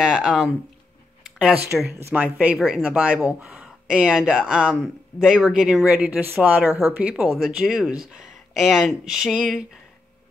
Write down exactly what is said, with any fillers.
um, Esther is my favorite in the Bible. And um, they were getting ready to slaughter her people, the Jews. And she